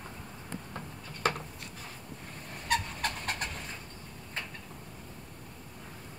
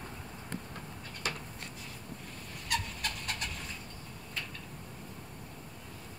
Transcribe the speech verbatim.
(no speech)